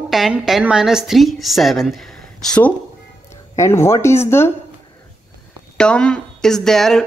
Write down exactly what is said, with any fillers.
ten, ten minus three, seven. So, and what is the term is there